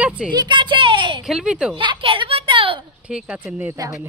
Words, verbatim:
আছে ঠিক আছে খেলবি তো হ্যাঁ খেলবো তো ঠিক আছে নে তাহলে